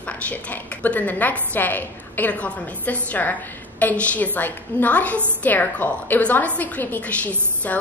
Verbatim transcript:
fine shit tank. But then the next day, I get a call from my sister, and she's like, not hysterical. It was honestly creepy because she's so